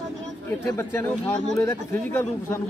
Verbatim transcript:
ਇੱਥੇ ਬੱਚਿਆਂ ਨੇ ਉਹ ਫਾਰਮੂਲੇ ਦਾ ਇੱਕ ਫਿਜ਼ੀਕਲ ਰੂਪ ਸਾਨੂੰ